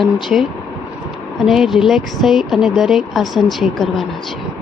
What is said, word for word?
છે અને રિલેક્સ થઈ અને દરેક આસન છે કરવાના છે.